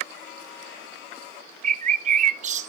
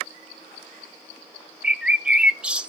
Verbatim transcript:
(no speech)